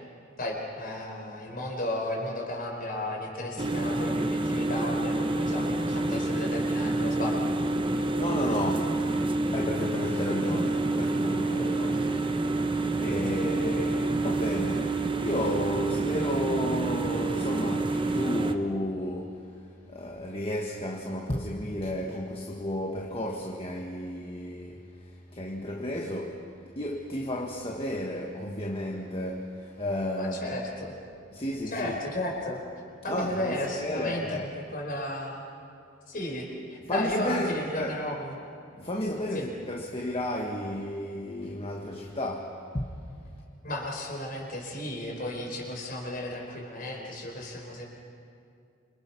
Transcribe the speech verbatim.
Sai, eh, il mondo, il mondo cambia, gli interessi cambiano, gli obiettivi cambiano, insomma, sono contesti determinati, non sbaglio. No, no, no, hai perfettamente ragione. E va bene, io spero insomma che tu eh, riesca insomma, a proseguire con questo tuo percorso che hai, che hai intrapreso. Io ti farò sapere ovviamente. Ma uh, certo, sì, sì, certo, sì. certo. Fammi vedere, assolutamente. Quella... Sì, fammi dai, sapere, io per, fammi sapere sì. se ti trasferirai in un'altra città. Ma assolutamente sì, e poi ci possiamo vedere tranquillamente, ci possiamo